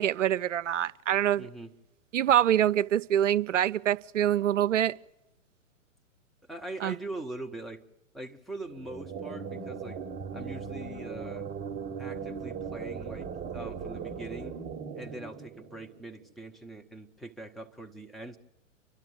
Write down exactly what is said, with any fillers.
get rid of it or not. I don't know. If mm-hmm. You probably don't get this feeling, but I get that feeling a little bit. I, I um, do a little bit, like like for the most part, because like I'm usually uh, actively playing like um, from the beginning, and then I'll take a break mid expansion and, and pick back up towards the end.